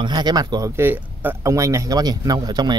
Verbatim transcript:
bằng hai cái mặt của cái ông anh này các bác nhỉ, nong ở trong này